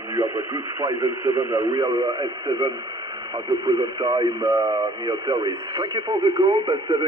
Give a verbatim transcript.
You have a good five L seven, a real uh, S seven at the present time uh, near Terry. Thank you for the call, but